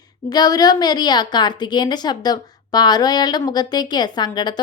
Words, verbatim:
ഗൗരവമേറിയ കാർത്തികേയന്റെ ശബ്ദം പാറു അയാളുടെ മുഖത്തേക്ക് സങ്കടത്തോടെ